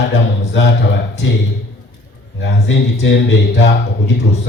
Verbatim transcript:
Adamu zaata batte nga nze nditembeeta okugituusa